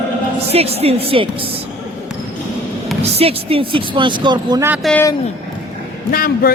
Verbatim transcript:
sixteen six. sixteen six po ang score po natin. Number